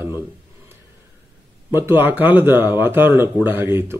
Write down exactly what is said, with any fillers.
ಅನ್ನೋದು. ಮತ್ತು ಆ ಕಾಲದ ವಾತಾವರಣ ಕೂಡ ಹಾಗೆ ಇತ್ತು.